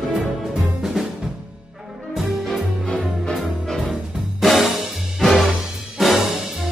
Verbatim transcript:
(no speech)